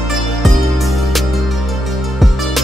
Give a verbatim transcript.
(no speech)